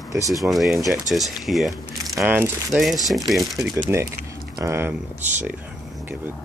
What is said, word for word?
This is one of the injectors here, and they seem to be in pretty good nick. Um, let's see, give it